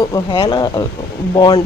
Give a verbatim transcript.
है ना बॉन्ड